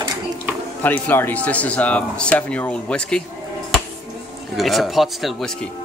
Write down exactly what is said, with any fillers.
Paddy Flaherty's. This is um, seven-year-old whiskey. It's that. a pot still whiskey.